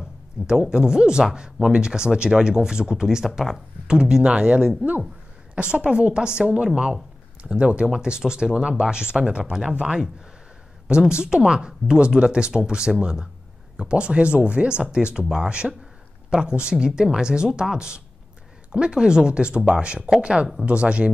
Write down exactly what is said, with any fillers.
Então, eu não vou usar uma medicação da tireoide igual um fisiculturista para turbinar ela. Não, é só para voltar a ser o normal. Entendeu? Eu tenho uma testosterona baixa, isso vai me atrapalhar? Vai. Mas eu não preciso tomar duas Durateston por semana. Eu posso resolver essa testo baixa para conseguir ter mais resultados. Como é que eu resolvo testo baixa? Qual que é a dosagem